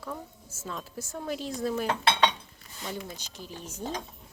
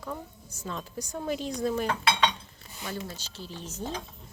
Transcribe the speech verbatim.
з надписами різними. Малюночки різні.